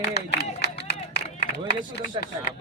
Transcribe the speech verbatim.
Hey, where is